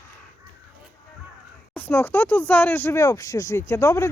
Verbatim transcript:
Хто тут зараз живе в общежитті? Добре?